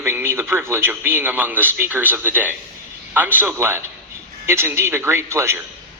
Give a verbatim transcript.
giving me the privilege of being among the speakers of the day. I'm so glad. It's indeed a great pleasure.